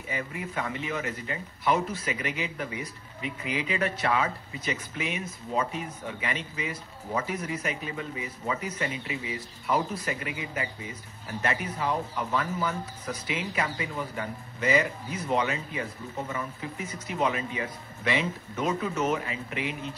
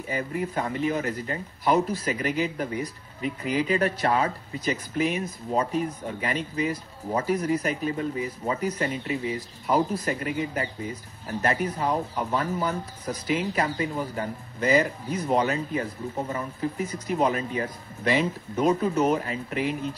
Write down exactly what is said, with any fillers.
every family or resident how to segregate the waste. We created a chart which explains what is organic waste, what is recyclable waste, what is sanitary waste, how to segregate that waste. And that is how a one month sustained campaign was done, where these volunteers, group of around fifty sixty volunteers, went door to door and trained each